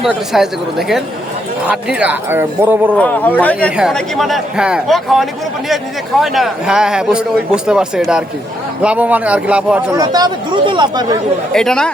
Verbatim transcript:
একটা সাইজে গরু দেখেন, হাড্ডি বড় বড়, হ্যাঁ হ্যাঁ হ্যাঁ বুঝতে পারছি, এটা আর কি লাভবান আর কি, লাভ হওয়ার জন্য এটা না।